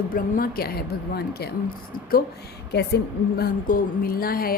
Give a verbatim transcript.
ब्रह्मा क्या है, भगवान क्या है, उनको कैसे उनको मिलना है